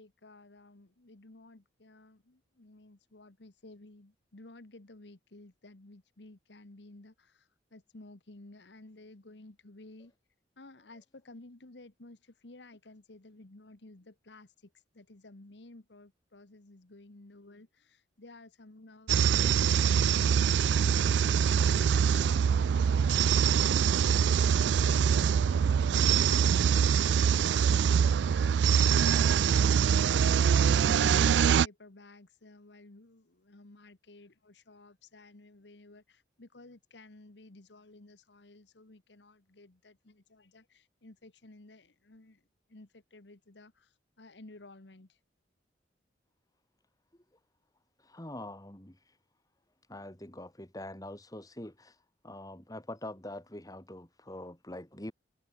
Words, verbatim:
like uh, the, we do not uh, means what we say, we do not get the vehicles that which we can be in the uh, smoking, and they're going to be uh, as per coming to the atmosphere, I can say that we do not use the plastics. That is the main pro- process is going in the world. There are some now paper bags uh, while uh, market or shops and wherever, because it can be dissolved in the soil, so we cannot get that much of the infection in the uh, infected with the uh, environment. Um, I'll think of it, and also see. Um, a part of that we have to uh, like give.